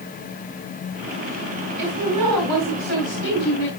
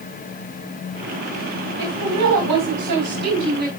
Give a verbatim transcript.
If the law wasn't so stinky with